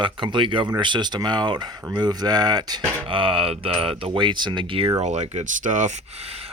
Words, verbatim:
A complete governor system out, remove that, uh, the, the weights and the gear, all that good stuff.